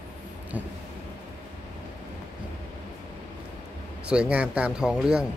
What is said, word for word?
สวยงามตามท้องเรื่อง